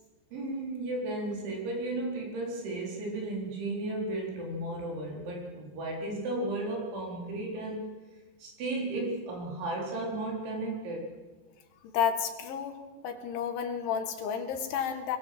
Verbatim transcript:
Mm, you can say, but you know, people say civil engineer build tomorrow world. But what is the world of concrete and steel if uh, hearts are not connected? That's true, but no one wants to understand that.